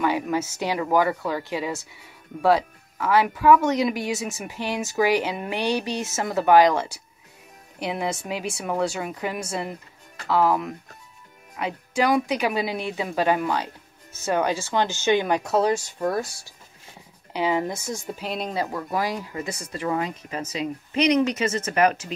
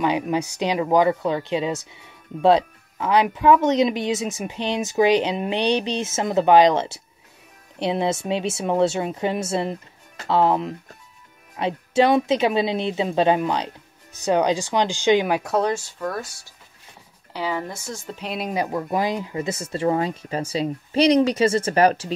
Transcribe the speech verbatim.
my, my standard watercolor kit is. But I'm probably going to be using some Payne's Gray and maybe some of the violet in this, maybe some alizarin crimson. Um, I don't think I'm going to need them, but I might. So I just wanted to show you my colors first. And this is the painting that we're going, or this is the drawing, keep on saying painting because it's about to be